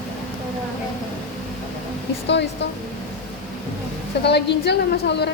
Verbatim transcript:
Histo, histo. Setelah ginjal nama saluran